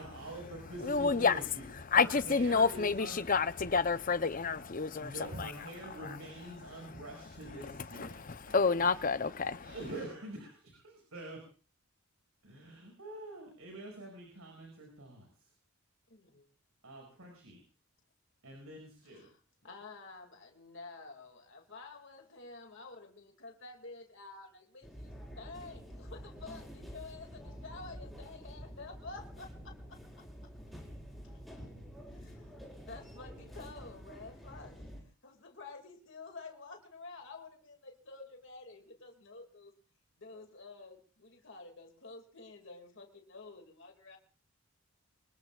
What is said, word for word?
Well, yes. I just didn't know if maybe she got it together for the interviews or something. Oh, not good. Okay. Anybody else have any comments or thoughts? Uh, Crunchy and Lynn Sue. Um, no. If I was him, I would have been cussed that bitch out. Like, bitch, hey, what the fuck? Get your ass in the shower, you dang ass heifer. That's fucking cold, man. Fuck. I'm surprised he's still like walking around. I would have been like so dramatic. Get those nose, those, those, uh, what do you call it? Those clothespins on your fucking nose and walk around.